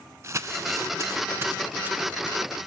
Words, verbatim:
(no speech)